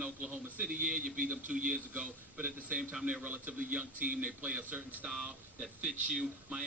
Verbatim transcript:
Oklahoma City year, you beat them two years ago, but at the same time, they're a relatively young team. They play a certain style that fits you. Miami